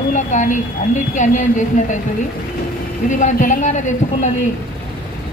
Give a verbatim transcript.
భూములకు కానీ అన్నిటికీ అన్యాయం చేసినట్టు అవుతుంది. ఇది మనం తెలంగాణ తెచ్చుకున్నది